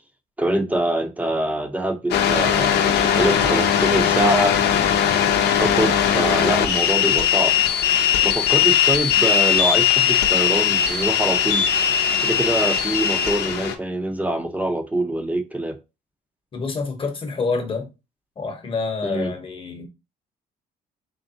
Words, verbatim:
كمان انت انت دهب انت بلد خمستاشر ساعة سفر، فلا الموضوع بيبقى صعب. ما فكرتش طيب آه، لو عايز تحجز طيران نروح على طول، كده كده في مطار هناك يعني ننزل على المطار على طول، ولا ايه الكلام؟ بص انا فكرت في الحوار ده، واحنا امم. يعني